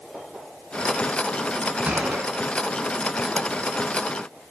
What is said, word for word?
(no speech)